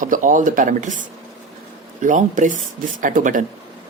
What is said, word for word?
of the all the parameters. Long press this auto button.